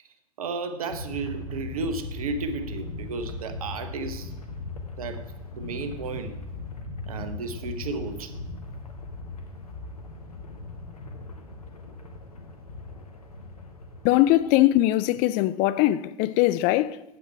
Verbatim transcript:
Uh, that's re- reduced creativity because the art is that the main point and this future also. Don't you think music is important? It is, right?